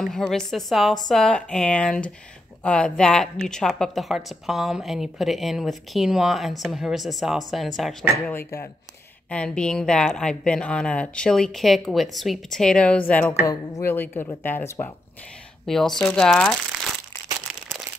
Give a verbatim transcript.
harissa salsa, and uh, that you chop up the hearts of palm and you put it in with quinoa and some harissa salsa, and it's actually really good. And being that I've been on a chili kick with sweet potatoes, that'll go really good with that as well. We also got